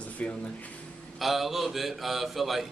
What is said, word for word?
How's it feeling, man? Uh, a little bit. I uh, felt like